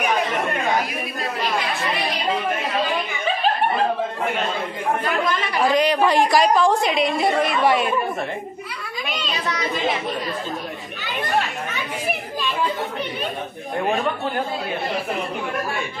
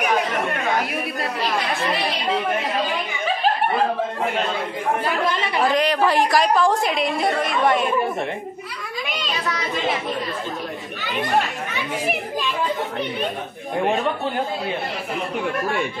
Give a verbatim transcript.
अरे भाई काय पाऊस आहे, डेंजर होईल बाहेर.